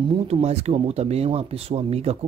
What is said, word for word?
muito mais que o amor também, é uma pessoa amiga